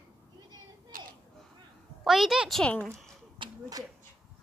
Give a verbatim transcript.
What are you ditching?